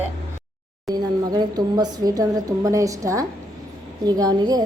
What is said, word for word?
ನನ್ನ ಮಗಳಿಗೆ ತುಂಬ ಸ್ವೀಟ್ ಅಂದರೆ ತುಂಬಾ ಇಷ್ಟ. ಈಗ ಅವನಿಗೆ